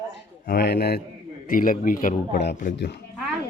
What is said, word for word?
હવે એને તિલક બી કરવું પડે આપણે. જો